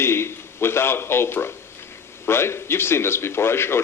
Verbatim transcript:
without Oprah, right? You've seen this before. I showed